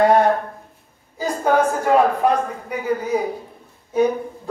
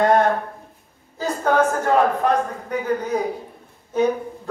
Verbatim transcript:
मैं इस तरह से जो अल्फाज लिखने के लिए इन